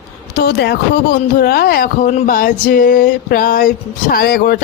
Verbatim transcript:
তো দেখো বন্ধুরা, এখন বাজে প্রায় সাড়ে এগারোটা।